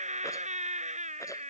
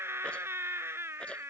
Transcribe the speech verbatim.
(no speech)